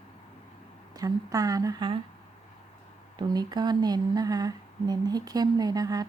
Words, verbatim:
ชั้นตานะคะตรงนี้ก็เน้นนะคะเน้นให้เข้มเลยนะคะ